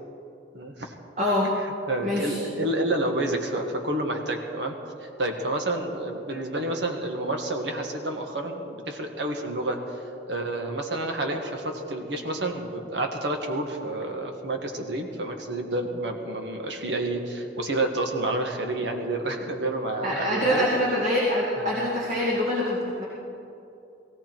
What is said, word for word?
آه، آآ إل ماشي. إلا إلا لو basics ف فكُلّه محتاجها تمام، طيب فمثلًا بالنسبة لي مثلًا الممارسة وليه حسّيت ده مؤخرًا بتفرق أوي في اللغة، آآ مثلًا أنا حاليًا في فترة الجيش مثلًا ب قعدت تلات شهور في في مركز تدريب، فمركز التدريب ده ما ما ما بيبقاش فيه أي وسيلة للتواصل مع العالم الخارجي يعني غير غير مع أ أهلي قادرة وكده، قادرة أتغيّر أ قادرة آآ أتخيّل اللغة اللي كنت بتتمرن